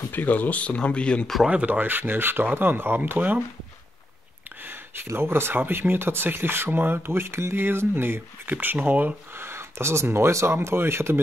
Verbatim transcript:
ein Pegasus. Dann haben wir hier einen Private Eye Schnellstarter, ein Abenteuer. Ich glaube, das habe ich mir tatsächlich schon mal durchgelesen. Nee, Egyptian Hall. Das ist ein neues Abenteuer. Ich hatte mir